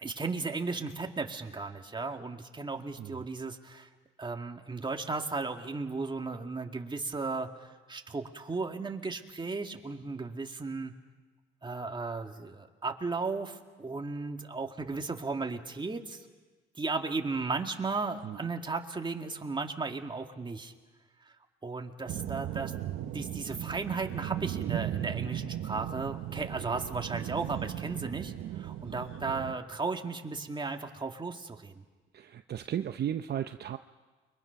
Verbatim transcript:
Ich kenne diese englischen Fettnäpfchen gar nicht, ja, und ich kenne auch nicht so Mhm. dieses ähm, im Deutschen hast du halt auch irgendwo so 'ne 'ne gewisse Struktur in 'nem Gespräch und 'n gewissen, äh, äh, Ablauf und auch 'ne gewisse Formalität, die aber eben manchmal Mhm. an den Tag zu legen ist und manchmal eben auch nicht. Und das da das dies diese Feinheiten habe ich in der in der englischen Sprache, ke also, hast du wahrscheinlich auch, aber ich kenne sie nicht. Und da da traue ich mich 'n bisschen mehr einfach drauf loszureden. Das klingt auf jeden Fall total